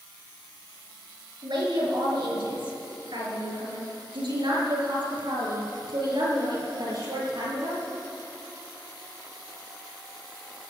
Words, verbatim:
"Lady of all ages," cried the newcomer, "did you not give hospitality to a young knight but a short time ago?"